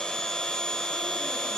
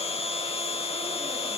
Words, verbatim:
(no speech)